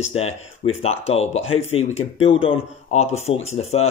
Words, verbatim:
there with that goal. But hopefully we can build on our performance in the first